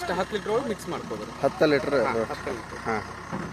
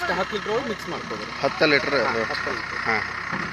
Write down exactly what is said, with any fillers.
ಹತ್ತು ಲೀಟರ್ ಒಳಗೆ ಮಿಕ್ಸ್ ಮಾಡ್ಕೋಬೇಕು. ಹತ್ತು ಲೀಟರ್ ಹಾಂ.